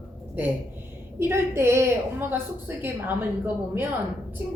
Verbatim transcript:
네, 이럴 때 엄마가 쑥쑥이 마음을 읽어보면 친구